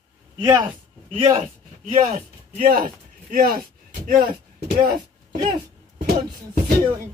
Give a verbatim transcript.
Yes, yes, yes, yes, yes, yes, yes, yes. Punch the ceiling.